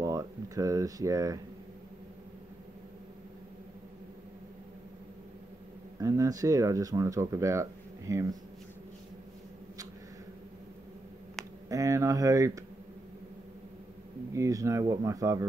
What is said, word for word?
lot, because yeah, and that's it. I just want to talk about him, and I hope you know what my father